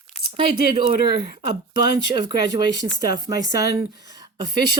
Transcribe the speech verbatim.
I did order a bunch of graduation stuff. My son officially